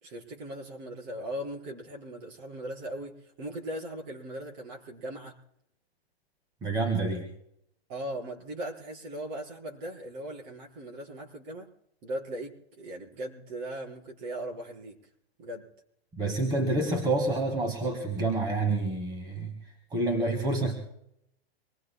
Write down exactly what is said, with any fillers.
مش هتفتكر مثلا صحاب المدرسه أوي. اه ممكن بتحب المد- صحاب المدرسه قوي، وممكن تلاقي صاحبك اللي في المدرسه كان معاك في الجامعه. ده جامدة دي. اه ما دي بقى تحس اللي هو بقى صاحبك ده اللي هو اللي كان معاك في المدرسه ومعاك في الجامعه، ده تلاقيك يعني بجد ده ممكن تلاقيه اقرب واحد ليك بجد. بس انت انت لسه في تواصل حضرتك مع اصحابك في الجامعة يعني، كل ما يبقى في فرصة؟